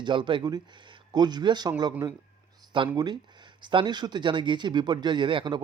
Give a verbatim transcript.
জলপাইগুড়ি, কোচবিহার সংলগ্ন স্থানগুলি। স্থানীয় সূত্রে জানা গিয়েছে বিপর্যয়ের জেরে এখনও